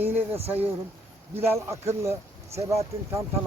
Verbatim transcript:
Yine de sayıyorum. Bilal Akıllı, Sebahattin Tantalan.